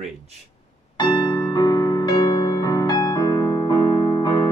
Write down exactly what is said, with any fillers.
Bridge.